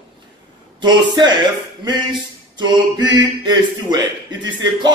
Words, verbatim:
To serve means to be a steward. It is a